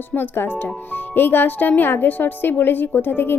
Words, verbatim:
Cosmos গাছটা। এই গাছটা আমি আগের শর্টসেই বলেছি কোথা থেকে